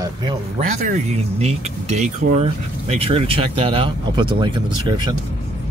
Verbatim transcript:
Uh, you know, rather unique decor. Make sure to check that out. I'll put the link in the description.